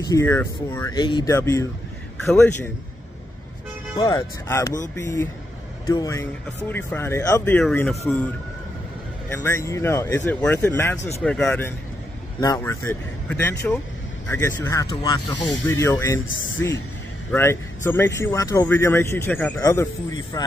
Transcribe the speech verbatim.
here for A E W Collision, but I will be doing a Foodie Friday of the arena food and letting you know, is it worth it? Madison Square Garden, not worth it. Prudential, I guess you have to watch the whole video and see, right? So make sure you watch the whole video. Make sure you check out the other Foodie Friday